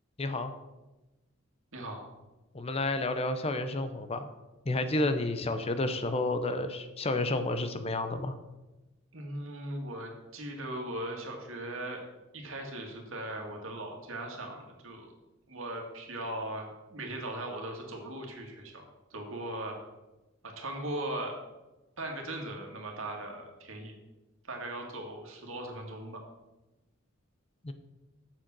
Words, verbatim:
你好，你好。我们来聊聊校园生活吧。你还记得你小学的时候的学校园生活是怎么样的吗？嗯，我记得我小学一开始是在我的老家上的，就我需要每天早上我都是走路去学校，走过啊，穿过半个镇子那么大的田野，大概要走十多二十分钟吧。